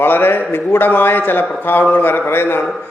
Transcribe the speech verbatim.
വളരെ നിഗൂഢമായ ചില പ്രഭാവങ്ങൾ വരെ പറയുന്നതാണ്.